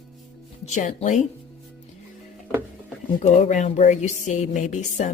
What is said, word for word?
gently and go around where you see maybe some